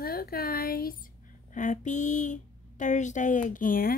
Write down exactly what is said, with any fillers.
Hello guys, happy Thursday again.